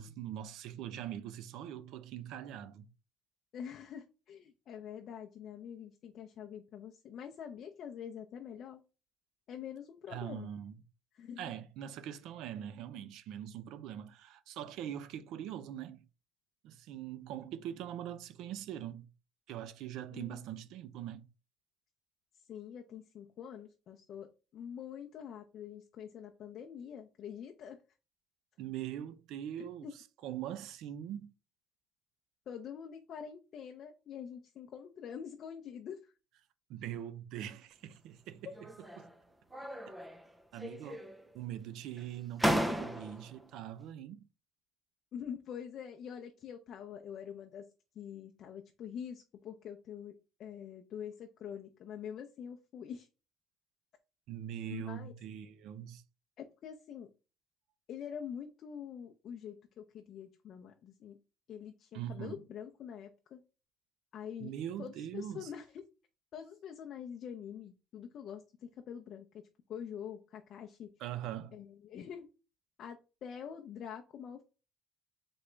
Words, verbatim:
no nosso círculo de amigos e só eu tô aqui encalhado. É verdade, né, amigo? A gente tem que achar alguém pra você. Mas sabia que às vezes é até melhor? É menos um problema. Ah, é, nessa questão é, né? Realmente, menos um problema. Só que aí eu fiquei curioso, né? Assim, como que tu e teu namorado se conheceram? Eu acho que já tem bastante tempo, né? Sim, já tem cinco anos. Passou muito rápido. A gente se conheceu na pandemia, acredita? Meu Deus, como assim? Todo mundo em quarentena e a gente se encontrando escondido. Meu Deus. Farther away. Amigo, o medo de não conseguir tava, hein? Pois é, e olha que eu tava, eu era uma das que tava tipo risco, porque eu tenho é, doença crônica, mas mesmo assim eu fui. Meu Mas Deus. é porque assim, ele era muito o jeito que eu queria de um namorado, assim. Ele tinha cabelo Uhum. branco na época, aí Meu todos os Deus. personagens, todos os personagens de anime, tudo que eu gosto tem cabelo branco, que é tipo Gojo, Kakashi, é, Aham. até o Draco Malfoy.